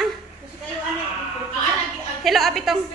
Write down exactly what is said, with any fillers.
Hello, Abitong.